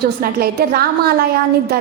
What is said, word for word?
చూసినట్లయితే రామాలయాన్ని